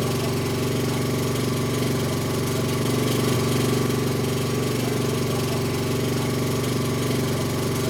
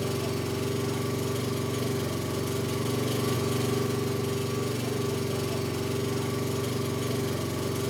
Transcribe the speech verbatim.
(no speech)